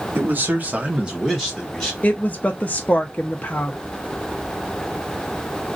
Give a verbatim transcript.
It was Sir Simon's wish that we should... It was but the spark in the powder.